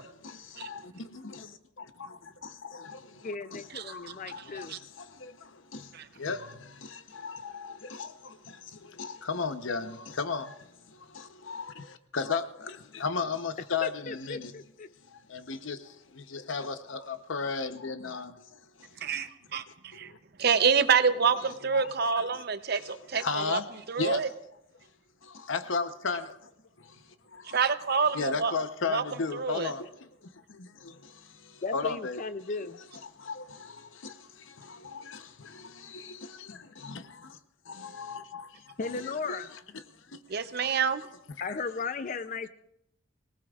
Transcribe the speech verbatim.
Yeah, and they put on your mic too. Yep. Come on, Johnny. Come on. Cause I, I'm a, I'm gonna start in a minute, and we just we just have a, a, a prayer, and then. Uh, Can anybody walk them through it? Call them and text text uh, them, walk them through yeah. it. That's what I was trying to. Try to call them. Yeah, that's walk, what I was trying to do. Hold it. on. That's Hold what on, you were trying to do. Hey, Lenora. Yes, ma'am. I heard Ronnie had a nice